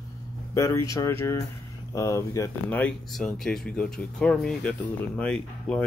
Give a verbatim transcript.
battery charger. Uh, we got the night, so in case we go to a car meet, got the little night light.